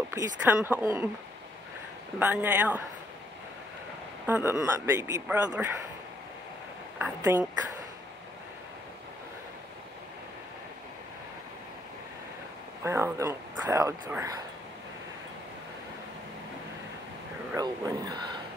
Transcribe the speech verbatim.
Hope he's come home by now. Other than my baby brother, I think. Well, them clouds are rolling.